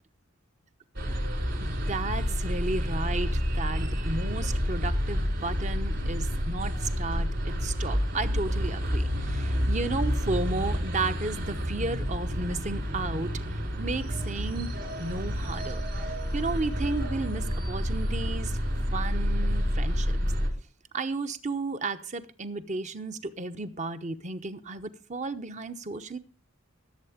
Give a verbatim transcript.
That's really right. That the most productive button is not start, it's stop. I totally agree. You know, FOMO, that is the fear of missing out, makes saying no harder. You know, we think we'll miss opportunities, fun, friendships. I used to accept invitations to every party thinking I would fall behind social